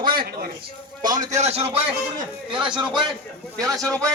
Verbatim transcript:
रुपये पावणे तेराशे रुपये तेराशे रुपये तेराशे रुपये